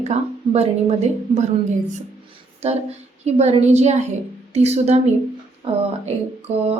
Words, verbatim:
एका बरणीमध्ये भरून घ्यायचं. तर ही बरणी जी आहे ती सुद्धा मी एक